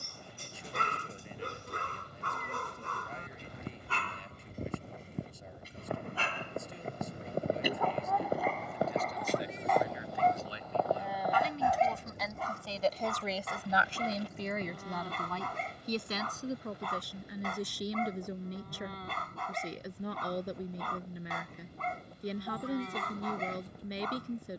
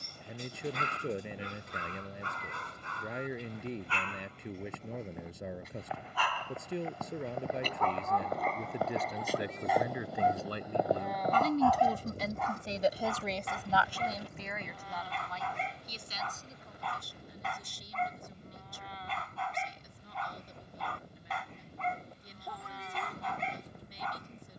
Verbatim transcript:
and it should have stood in an Italian landscape. Drier indeed than that to which northerners are accustomed, but still surrounded by trees and with a distance that could render things lightly blue. Having been told from infancy that his race is naturally inferior to that of the white, he assents to the proposition and is ashamed of his own nature. You see, it's not all that we meet with in America. The inhabitants of the New World may be considered